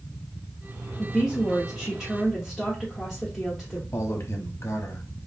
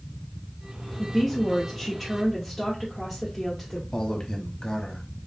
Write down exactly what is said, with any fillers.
With these words she turned and stalked across the field to the... Followed him Gara.